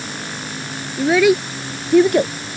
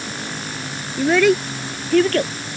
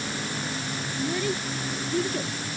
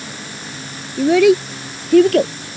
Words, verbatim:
You ready? Here we go.